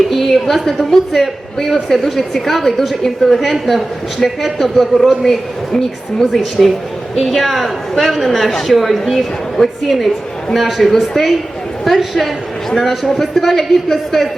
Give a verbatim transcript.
І, власне, тому це виявився дуже цікавий, дуже інтелігентно, шляхетно, благородний мікс музичний. І я впевнена, що Львів оцінить наших гостей. Вперше на нашому фестивалі Львів Плес Фест